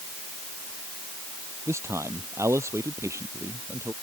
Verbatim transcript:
This time, Alice waited patiently until